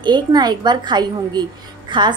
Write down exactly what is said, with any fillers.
एक ना एक बार खाई होंगी। खास